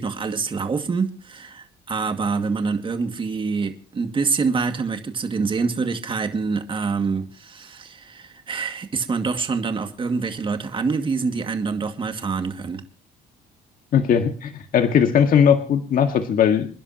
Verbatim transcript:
noch alles laufen. Aber wenn man dann irgendwie ein bisschen weiter möchte zu den Sehenswürdigkeiten, ähm, ist man doch schon dann auf irgendwelche Leute angewiesen, die einen dann doch mal fahren können. Okay. Ja, okay, das kann ich schon noch gut nachvollziehen, weil